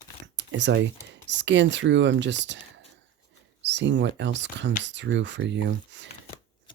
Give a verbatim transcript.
as I scan through, I'm just seeing what else comes through for you.